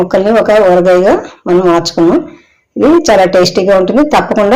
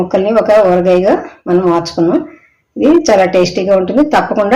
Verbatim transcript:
ముక్కల్ని ఒక ఊరగాయగా మనం మార్చుకున్నాం. ఇది చాలా టేస్టీగా ఉంటుంది. తప్పకుండా